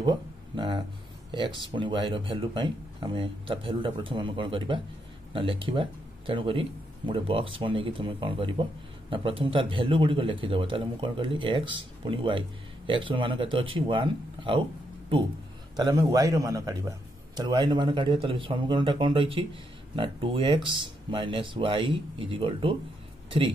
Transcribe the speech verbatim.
ना x पुणी y रो value pi आमे ता वैल्यूटा प्रथम आमे कोन करबा ना लेखिबा तेनु करी मोडे बॉक्स बने कि तुमे कोन करिवो ना प्रथम तार वैल्यू गुडी को लिखि देबो ताले मु कोन करली x पुणी y x रो मान कते अछि वन आउ टू ताले हम y रो मान काढिबा ताले y रो मान काढिबा ताले समीकरणटा कोन रहिछि ना टू एक्स - y = थ्री